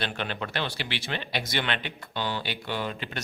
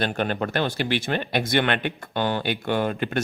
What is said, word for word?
करने पड़ते हैं, उसके बीच में एक्सियोमेटिक एक रिप्रेजेंट